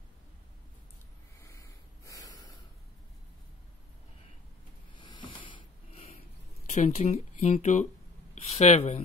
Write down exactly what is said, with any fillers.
changing into seven.